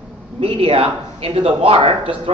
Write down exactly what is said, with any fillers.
media into the water, just throw